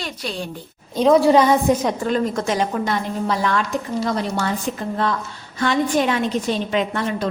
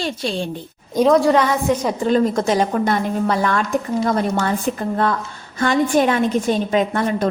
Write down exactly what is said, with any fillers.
Share చేయండి. ఈరోజు రహస్య శత్రువులు మీకు తెలియకుండానే మిమ్మల్ని ఆర్థికంగా మరియు మానసికంగా హాని చేయడానికి చేయని ప్రయత్నాలు అంటూ